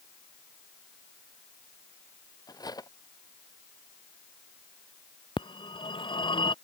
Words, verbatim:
(no speech)